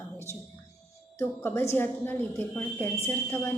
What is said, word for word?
હોય છે। તો કબજિયાતના લીધે પણ કેન્સર થવાની